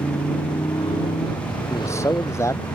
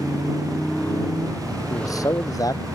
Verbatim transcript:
He was so exact.